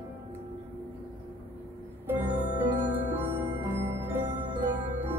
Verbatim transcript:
(no speech)